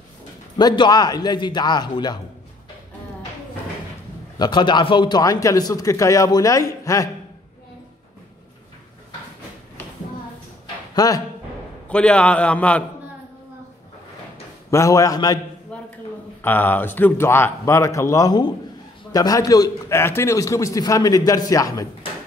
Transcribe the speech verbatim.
ما الدعاء الذي دعاه له؟ لقد عفوت عنك لصدقك يا بني. ها ها قل يا عمار. ما هو يا أحمد؟ بارك الله. آه أسلوب دعاء بارك الله. طب هات له اعطيني أسلوب استفهام من الدرس يا أحمد.